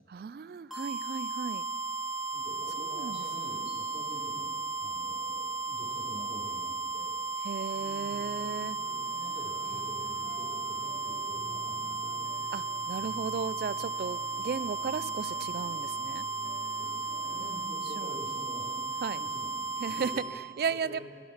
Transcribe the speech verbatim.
ああ、はいはいはい。そうなんですね。それぞれその方言とかも、あの、独特な方言があって、へえ。で、そのあたりは京都弁京都っぽいなっていうところがあります。あ、なるほど。じゃあちょっと言語から少し違うんですね。そうそうそう。なんか面白い。どっからの人のはい。話なんですけど。いやいや、で